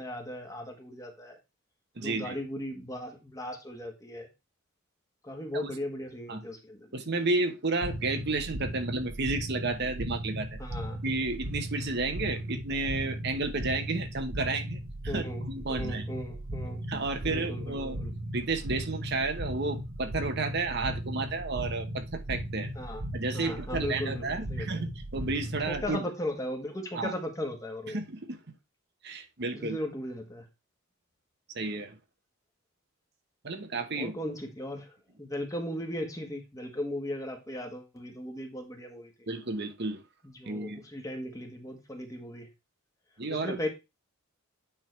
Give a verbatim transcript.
आधा आधा टूट जाता है, तो जी, जी। गाड़ी पूरी ब्लास्ट हो जाती है। काफी बहुत बढ़िया बढ़िया सीन थे उसके अंदर। उसमें भी पूरा कैलकुलेशन करते हैं, मतलब फिजिक्स लगाता है, दिमाग लगाता है हाँ। कि इतनी स्पीड से जाएंगे, इतने एंगल पे जाएंगे, जंप कराएंगे, पहुंच जाएंगे। और फिर रितेश देशमुख शायद वो पत्थर उठाता है, हाथ घुमाता है और पत्थर फेंकते हैं हाँ। जैसे ही पत्थर लैंड होता है वो ब्रिज थोड़ा छोटा सा पत्थर होता है, वो बिल्कुल छोटा सा पत्थर होता है और बिल्कुल टूट जाता है। सही है, मतलब काफी। और कौन सी थी? और वेलकम मूवी भी अच्छी थी। वेलकम मूवी अगर आपको याद होगी तो वो भी बहुत बढ़िया मूवी थी। बिल्कुल बिल्कुल, जो उसी टाइम निकली थी, बहुत फनी थी मूवी। जी, और